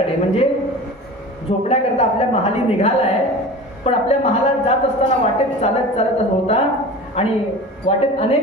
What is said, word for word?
म्हणजे झोपण्याकरता आपल्या महाली निघालाय, पण आपल्या महालात जात असताना वाटेत चालत चालत होता आणि वाटेत अनेक